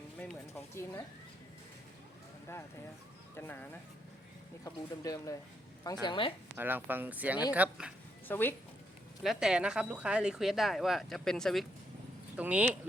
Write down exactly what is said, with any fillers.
ไม่เหมือนของจีนนะมันได้แต่จะหนานะนี่คาบูเดิมๆเลยฟังเสียงไหมกำลังฟังเสียงนะครับสวิตช์แล้วแต่นะครับลูกค้ารีเควสได้ว่าจะเป็นสวิตช์ตรงนี้